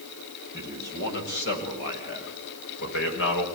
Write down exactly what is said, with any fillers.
It is one of several I have, but they have not all